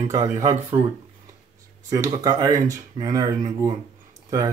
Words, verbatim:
I call it hog fruit. So you look at orange, me and orange me go home.